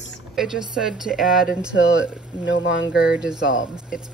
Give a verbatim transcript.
It just said to add until it no longer dissolves. It's